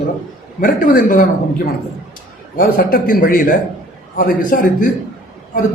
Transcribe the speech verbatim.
மிரட்டுவது என்பதுதான் நமக்கு முக்கியமானது. அதாவது சட்டத்தின் வழியில் அதை விசாரித்து அது